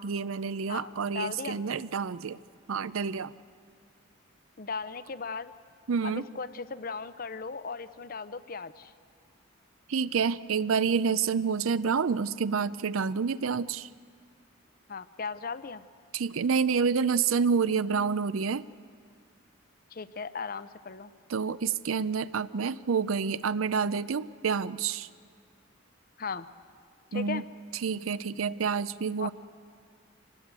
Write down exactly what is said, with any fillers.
ये मैंने लिया और ये इसके अंदर डाल दिया। हाँ डल गया। डालने के बाद अब इसको अच्छे से ब्राउन कर लो और इसमें डाल दो प्याज। ठीक है, एक बार ये लहसुन हो जाए ब्राउन उसके बाद फिर डाल दूंगी प्याज। हाँ प्याज डाल दिया। ठीक है, नहीं नहीं अभी तो लहसुन हो रही है, ब्राउन हो रही है। ठीक है आराम से कर लो। तो इसके अंदर अब मैं हो गई है, अब मैं डाल देती हूँ प्याज। हाँ ठीक है ठीक है ठीक है प्याज भी हो।